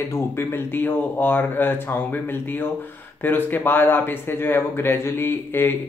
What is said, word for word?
धूप भी मिलती हो और छाँव भी मिलती हो। फिर उसके बाद आप इससे जो है वो ग्रेजुअली